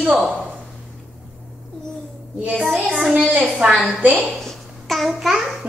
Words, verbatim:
Digo. Y ese es un elefante. Canca.